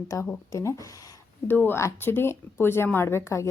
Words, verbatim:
ಅಂತ ಹೋಗ್ತೀನಿ. ಇದು ಆ್ಯಕ್ಚುಲಿ ಪೂಜೆ ಮಾಡಬೇಕಾಗಿ